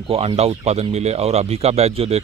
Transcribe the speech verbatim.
को अंडा उत्पादन मिले। और अभी का बैच जो देख